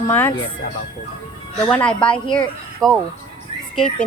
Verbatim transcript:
Months? Yes, about four months. The one I buy here, go. Escape